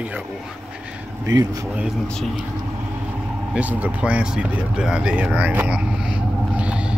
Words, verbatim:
Yo, beautiful, isn't she? This is the plan C dip that I did right now.